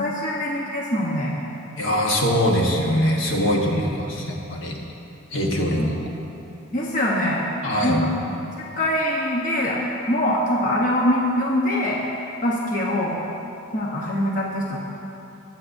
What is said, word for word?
最終的にですもんね。いやー、そうですよね。すごいと思います、やっぱり。影響力。ですよね。はい。世界でも多分あれを読んでバスケをなんか始めたって人